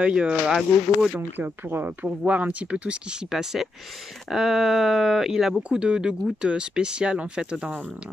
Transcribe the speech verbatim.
à gogo donc pour, pour voir un petit peu tout ce qui s'y passait. Euh, il a beaucoup de, de gouttes spéciales en fait dans,